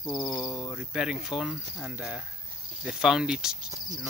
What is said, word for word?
for repairing phone, and uh, they found it. You know,